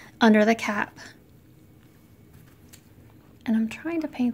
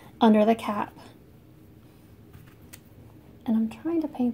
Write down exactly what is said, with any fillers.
under the cap. And I'm trying to paint